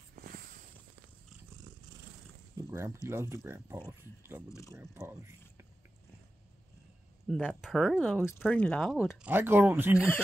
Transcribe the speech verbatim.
The grandpa loves the grandpas. He's loving the grandpas. That purr though is pretty loud. I go to see